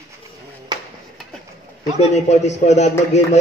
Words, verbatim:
निकै नै प्रतिस्पर्धात्मक गेम